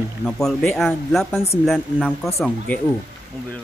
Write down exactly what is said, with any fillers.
Nopol B A delapan sembilan enam nol G U.